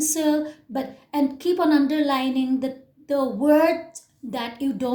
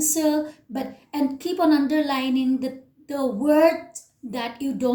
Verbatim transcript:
pencil, but and keep on underlining the, the word that you don't